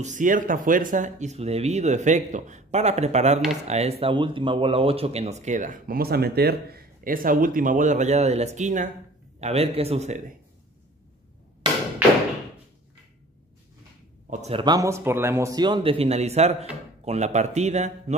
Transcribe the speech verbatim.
cierta fuerza y su debido efecto para prepararnos a esta última bola ocho que nos queda. Vamos a meter esa última bola rayada de la esquina a ver qué sucede. Observamos por la emoción de finalizar con la partida.